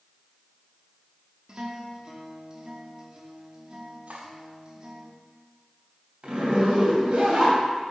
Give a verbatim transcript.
(no speech)